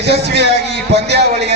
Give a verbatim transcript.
ಯಶಸ್ವಿಯಾಗಿ ಪಂದ್ಯಾವಳಿಯ